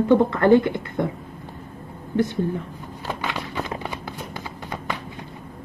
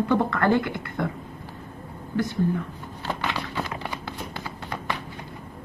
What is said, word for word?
ينطبق عليك أكثر. بسم الله.